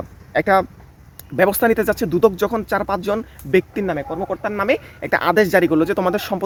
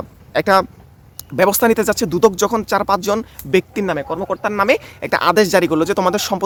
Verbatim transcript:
একটা ব্যবস্থা নিতে যাচ্ছে, দুদক যখন চার পাঁচজন ব্যক্তির নামে, কর্মকর্তার নামে একটা আদেশ জারি করলো যে তোমাদের সম্পদ